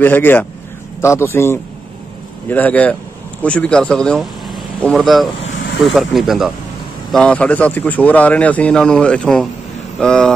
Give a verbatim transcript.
ਹੈਗੇ ਆ ਤਾਂ ਤੁਸੀਂ ਜਿਹੜਾ ਹੈਗਾ ਕੁਝ ਵੀ ਕਰ ਸਕਦੇ ਹੋ, ਉਮਰ ਦਾ ਕੋਈ ਫਰਕ ਨਹੀਂ ਪੈਂਦਾ। ਤਾਂ ਸਾਡੇ ਸਾਥੀ ਕੁਝ ਹੋਰ ਆ ਰਹੇ ਨੇ, ਅਸੀਂ ਇਹਨਾਂ ਨੂੰ ਇੱਥੋਂ